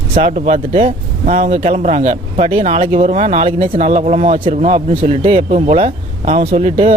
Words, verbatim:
சாப்பிட்டு பார்த்துட்டு அவங்க கிளம்புறாங்க. பாட்டி நாளைக்கு வருவேன், நாளைக்கு நேற்று நல்ல பழமாக வச்சுருக்கணும் அப்படின்னு சொல்லிட்டு எப்பவும் போல் அவன் சொல்லிவிட்டு